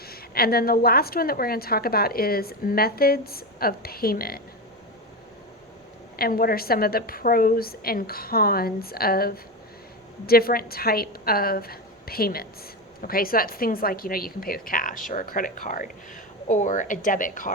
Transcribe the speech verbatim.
And then the last one that we're going to talk about is methods of payment. And what are some of the pros and cons of different type of payments? Okay, so that's things like, you know, you can pay with cash or a credit card or a debit card.